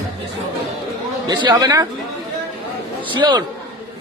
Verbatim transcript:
বেশি হবে না? শিওর?